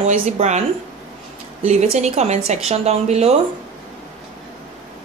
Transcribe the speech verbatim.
What is the brand? Leave it in the comment section down below.